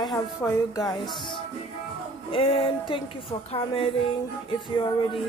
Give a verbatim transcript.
I have for you guys, and thank you for commenting. If you already